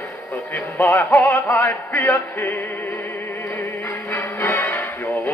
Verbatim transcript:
but in my heart I'd be a king.